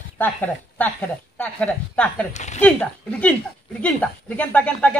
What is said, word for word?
Tácara, tácara, tácara, tácara. Quinta, ele quinta, ele quinta, ele quinta, quinta, quinta.